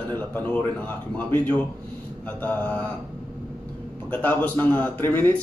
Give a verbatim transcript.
At panoorin ang aking mga video at uh, pagkatapos ng uh, three minutes